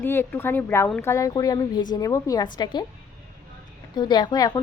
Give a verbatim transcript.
দিয়ে একটুখানি brown colour করে আমি ভেজে নেব পেঁয়াজটাকে। তো দেখো এখন